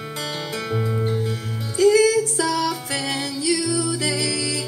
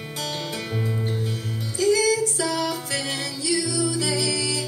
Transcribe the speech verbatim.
It's often you they